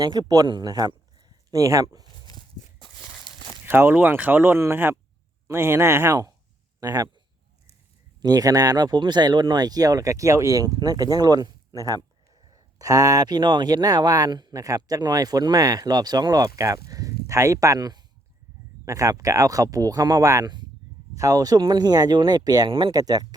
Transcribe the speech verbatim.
ยังคือปนนะครับนี่ครับเขาล่วงเขาล้นนะครับไม่ให้หน้าเห่านะครับนี่ขนาดว่าผมใส่ล้นหน่อยเกี่ยวแล้วก็เกี่ยวเองนั่นก็ยังล้นนะครับถ้าพี่น้องเห็นหน้าวานนะครับจักหน่อยฝนมารอบสองรอบกับไถปั่นนะครับก็เอาข้าวปลูกเข้ามาวานข้าวซุ่มมันเหี่ยอยู่ในเปียงมันก็จะ